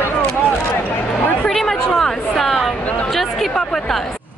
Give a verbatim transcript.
We're pretty much lost, so just keep up with us.